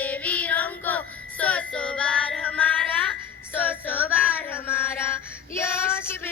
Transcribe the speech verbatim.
वीरों को सौ सौ बार हमारा, सौ सौ बार हमारा।